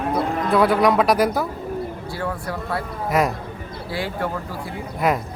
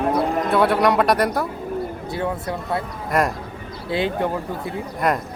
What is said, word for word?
যোগাযোগ নাম্বারটা দেন তো। জিরো ওয়ান সেভেন ফাইভ হ্যাঁ এইট ডবল টু থ্রি হ্যাঁ